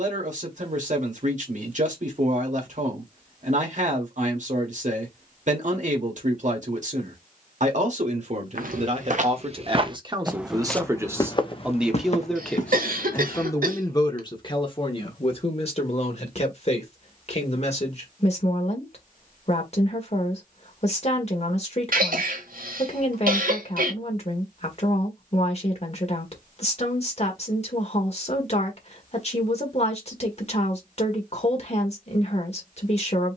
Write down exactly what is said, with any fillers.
The letter of September seventh reached me just before I left home, and I have, I am sorry to say, been unable to reply to it sooner. I also informed him that I had offered to act as counsel for the suffragists on the appeal of their case, and from the women voters of California with whom Mister Malone had kept faith came the message, Miss Moreland, wrapped in her furs, was standing on a street corner, looking in vain for a cab and wondering, after all, why she had ventured out. The stone steps into a hall so dark that she was obliged to take the child's dirty, cold hands in hers to be sure of